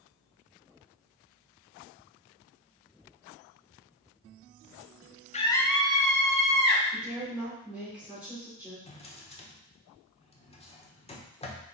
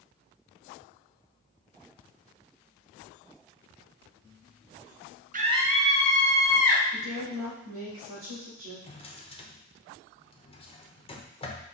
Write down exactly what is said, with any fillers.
He dared not make such a suggestion.